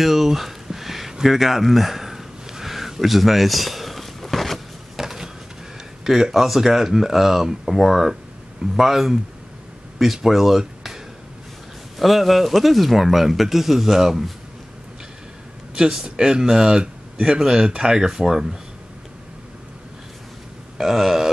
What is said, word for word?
You could have gotten, which is nice. Could have also gotten um, a more modern Beast Boy look. Oh, no, no, well, this is more modern, but this is um, just in uh, him in a tiger form. Uh,